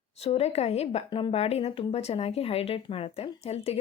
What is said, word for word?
ಸೋರೆಕಾಯಿ ಬ ನಮ್ಮ ಬಾಡಿನ ತುಂಬ ಚೆನ್ನಾಗಿ ಹೈಡ್ರೇಟ್ ಮಾಡುತ್ತೆ, ಹೆಲ್ತಿಗೆ